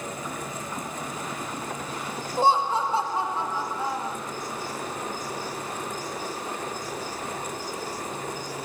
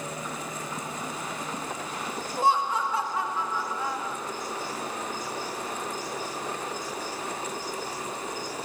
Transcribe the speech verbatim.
(no speech)